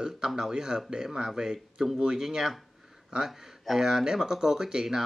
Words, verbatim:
tâm đầu ý hợp để mà về chung vui với nhau. Đó. Thì à, nếu mà có cô có chị nào